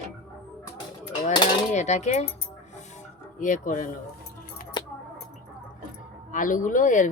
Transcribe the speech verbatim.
এবারে আমি এটাকে ইয়ে করে নেব, আলুগুলো এর